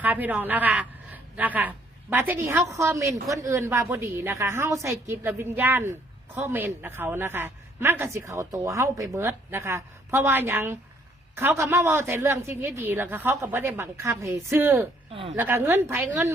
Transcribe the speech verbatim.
ค่ะพี่น้องนะคะนะคะบาดนี้เขาคอมเมนต์คนอื่นว่าบดีนะคะเขาใส่จิตและวิญญาณคอมเมนต์นะเขานะคะมันก็สิเขาตัวเขาไปเบิดนะคะเพราะว่าอย่างเขาก็มาว่าแต่เรื่องที่นี้ดีแล้วก็เขาก็ไม่ได้บังคับให้ซื้อแล้วก็เงินไผเงิน